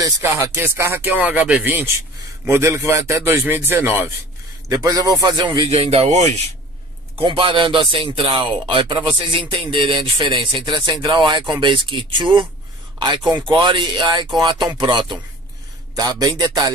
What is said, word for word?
esse carro aqui. Esse carro aqui é um H B vinte, modelo que vai até dois mil e dezenove. Depois eu vou fazer um vídeo ainda hoje comparando a central, para vocês entenderem a diferença entre a central Icon Basic dois, Icon Core e Icon Atom Proton. Tá bem detalhado.